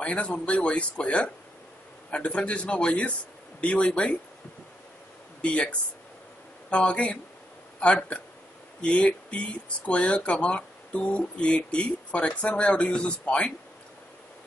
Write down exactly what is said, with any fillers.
minus one by y square, and differentiation of y is dy by dx. Now again at at square comma two at, for x and y I have to use this point.